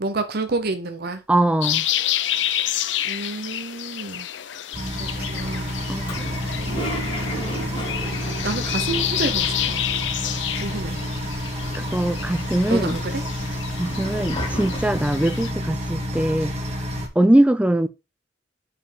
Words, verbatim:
뭔가 굴곡이 있는 거야? 어. 음. 나는 가슴 혼자 입고 싶어. 궁금해. 그거 가슴은, 너도 안 그래? 가슴은 진짜 나 외국에 갔을 때 언니가 그러는